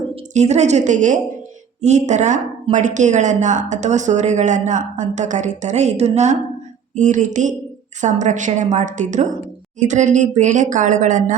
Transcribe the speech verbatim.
ಇದರ ಜೊತೆಗೆ ಈ ಥರ ಮಡಿಕೆಗಳನ್ನು ಅಥವಾ ಸೋರೆಗಳನ್ನು ಅಂತ ಕರೀತಾರೆ, ಇದನ್ನು ಈ ರೀತಿ ಸಂರಕ್ಷಣೆ ಮಾಡ್ತಿದ್ರು. ಇದರಲ್ಲಿ ಬೇಳೆ ಕಾಳುಗಳನ್ನು